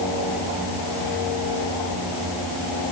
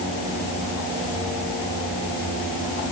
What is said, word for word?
(no speech)